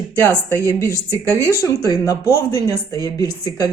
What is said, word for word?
життя стає більш цікавішим, то і наповнення стає більш цікавішим.